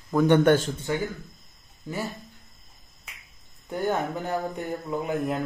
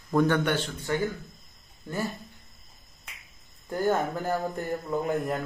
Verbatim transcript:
गुन्जन दाइ सुतिसकिन् नि त्यही हामी पनि अब त्यही ब्लगलाई यहाँ